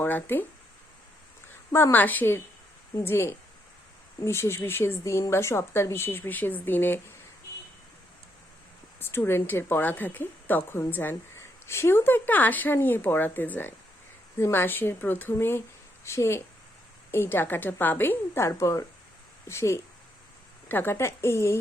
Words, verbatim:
পড়াতে বা মাসের যে বিশেষ বিশেষ দিন বা সপ্তাহের বিশেষ বিশেষ দিনে স্টুডেন্টের পড়া থাকে তখন যান। সেও তো একটা আশা নিয়ে পড়াতে যায় যে মাসের প্রথমে সে এই টাকাটা পাবে, তারপর সে টাকাটা এই এই